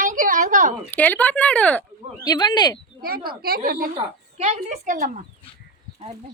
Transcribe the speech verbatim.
వెళ్ళిపోతున్నాడు. ఇవ్వండి. కేక్ తీసుకెళ్ళమ్మా.